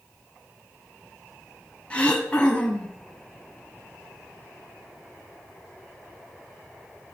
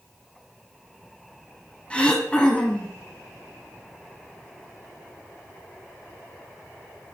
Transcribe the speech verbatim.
(no speech)